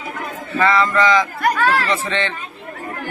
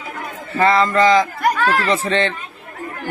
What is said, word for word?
হ্যাঁ, আমরা প্রতি বছরের